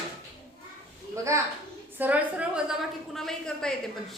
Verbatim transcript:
बघा सरळ सरळ वजाबाकी कुणालाही करता येते, पण